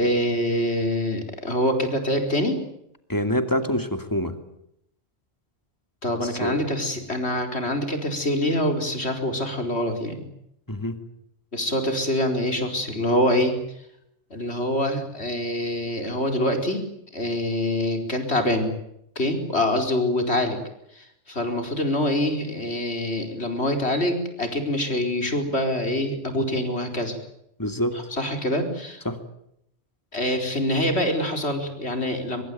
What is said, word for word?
إيه هو كده تعب تاني. هي النهاية بتاعته مش مفهومة. طب انا بس كان عندي تفسير انا كان عندي كده تفسير ليها بس مش عارف هو صح ولا غلط يعني. مهم. بس هو تفسير يعني ايه شخصي اللي هو ايه اللي هو إيه هو دلوقتي إيه كان تعبان. اوكي آه، قصدي واتعالج. فالمفروض ان هو ايه, إيه لما هو يتعالج اكيد مش هيشوف بقى ايه ابوه تاني وهكذا. بالظبط. صح كده. صح. آه، في النهاية بقى ايه اللي حصل يعني لما